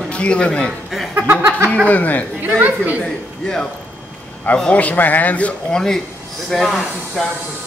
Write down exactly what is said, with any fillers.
Killing it. You're killing it. Thank you. Thank you. Yeah. I wash my hands only seventy times a